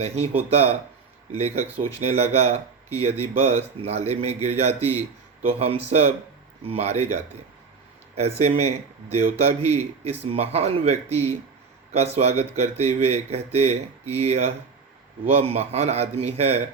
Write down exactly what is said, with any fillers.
नहीं होता। लेखक सोचने लगा कि यदि बस नाले में गिर जाती तो हम सब मारे जाते। ऐसे में देवता भी इस महान व्यक्ति का स्वागत करते हुए कहते कि यह वह महान आदमी है